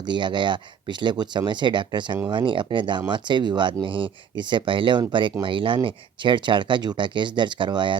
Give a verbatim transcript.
दिया गया। पिछले कुछ समय से डॉक्टर संघवानी अपने दामाद से विवाद में हैं। इससे पहले उन पर एक महिला ने छेड़छाड़ का झूठा केस दर्ज करवाया